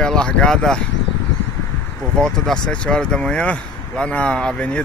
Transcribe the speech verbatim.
A largada por volta das sete horas da manhã, lá na avenida